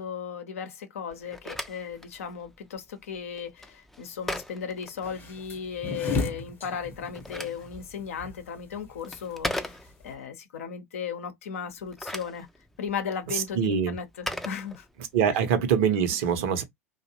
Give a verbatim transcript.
diverse cose che eh, diciamo piuttosto che insomma spendere dei soldi e imparare tramite un insegnante, tramite un corso, è sicuramente un'ottima soluzione prima dell'avvento di Sì. internet. Sì, hai hai capito benissimo. Sono